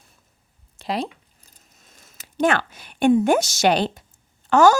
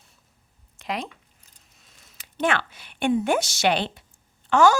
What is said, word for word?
Okay? Now, in this shape, all